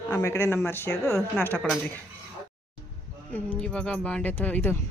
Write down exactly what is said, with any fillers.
ಆಮೇಲೆ ಕಡೆ ನಮ್ಮ ಮರ್ಷಿಯಾಗೂ ನಾಷ್ಟ ಕೊಡೋಣ ರೀ. ಇವಾಗ ಬಾಂಡೆ ತ ಇದು